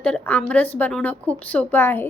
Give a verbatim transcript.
तर आमरस बनवणं खूप सोपं आहे।